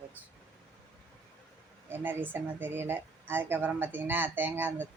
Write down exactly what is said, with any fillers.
போச்சு. என்ன ரீசன்னு தெரியலை. அதுக்கப்புறம் பார்த்திங்கன்னா தேங்காய் அந்த